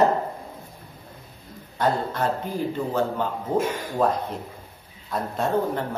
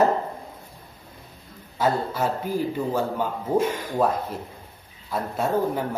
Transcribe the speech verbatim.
al-abidu wal ma'bud wahid. Antara